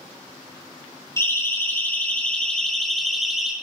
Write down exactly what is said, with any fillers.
(no speech)